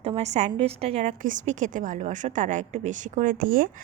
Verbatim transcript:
তোমার স্যান্ডউইচটা যারা ক্রিস্পি খেতে ভালোবাসো তারা একটু বেশি করে দিয়ে